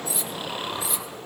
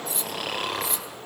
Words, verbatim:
(no speech)